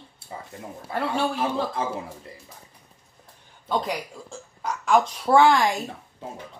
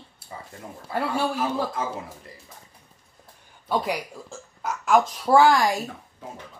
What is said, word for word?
All right, then don't worry about it. I don't know what you I'll look. Go, I'll go another day and buy it. Don't okay, worry. I'll try. No, don't worry about it.